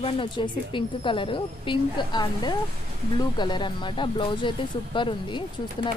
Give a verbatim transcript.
One వచ్చేసి pink colour, pink and blue colour అన్నమాట. Blouse అయితే సూపర్ ఉంది చూస్తున్నారు.